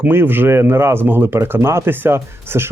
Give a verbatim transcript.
Ми вже не раз могли переконатися, США